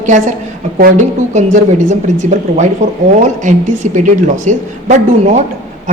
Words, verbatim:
क्या sir, according to conservatism principal provide for all anticipated losses but do not